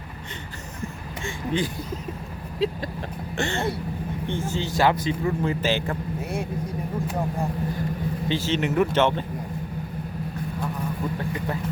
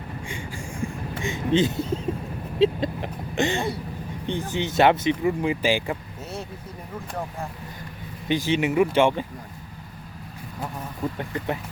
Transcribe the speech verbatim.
พี่พี่ซีสามสิบรุ่นมือแตกครับนี่พี่ซีหนึ่งรุ่นจอบนะพี่ซีหนึ่งรุ่นจอบเลยขุดไปขุดไป